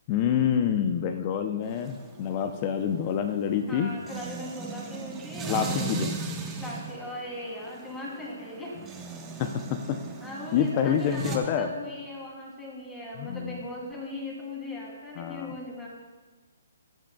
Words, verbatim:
हम्म बंगाल में नवाब सिराजुद्दौला ने लड़ी थी। हाँ, सिराजुद्दौला की हुई थी। प्लासी की जंग। प्लासी, ओए यार दिमाग से निकल गया। हाँ, ये मुझे पता पहली नहीं जंग थी, लगा पता कब है। हुई है, वहां से हुई है, मतलब हम्म, बंगाल से हुई है, ये तो मुझे याद था, लेकिन वो हाँ, दिमाग